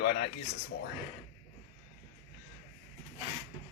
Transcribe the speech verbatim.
Do I not use this more?